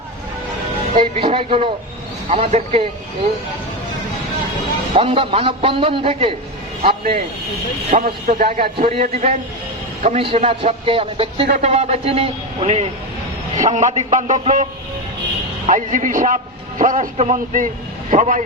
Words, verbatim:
এই বিষয়গুলো আমাদেরকে মানববন্ধন থেকে আপনি সমস্ত জায়গায় ছড়িয়ে দিবেন। কমিশনার সাহেবকে আমি ব্যক্তিগতভাবে চিনি, উনি সাংবাদিক বান্ধব লোক, আইজিপি সাহেব, স্বরাষ্ট্রমন্ত্রী, সবাই